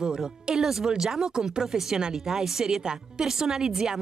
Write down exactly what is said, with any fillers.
lavoro e lo svolgiamo con professionalità e serietà. Personalizziamo